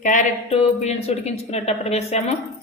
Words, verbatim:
Carrot beans ఉడికించుకునేటప్పుడు వేసాము.